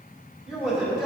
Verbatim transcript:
You're with the